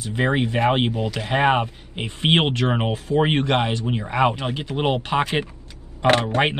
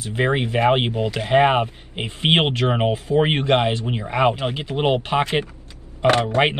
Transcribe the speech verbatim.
It's very valuable to have a field journal for you guys when you're out. You know, get the little pocket uh, right in the